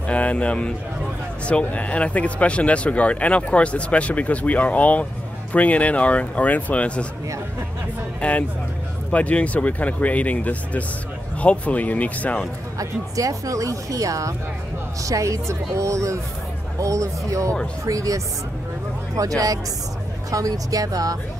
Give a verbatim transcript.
And um, so, and I think it's special in this regard. And of course, it's special because we are all bringing in our, our influences. Yeah. And by doing so, we're kind of creating this, this hopefully unique sound. I can definitely hear shades of all of all of your of previous projects yeah. coming together.